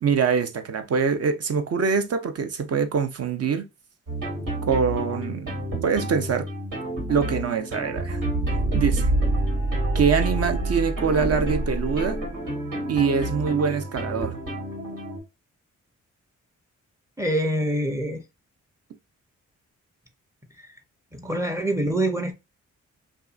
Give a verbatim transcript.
Mira esta, que la puede, eh, se me ocurre esta porque se puede confundir con, o puedes pensar lo que no es. A ver, a ver. Dice, ¿qué animal tiene cola larga y peluda y es muy buen escalador? Eh, cola larga y peluda y buena.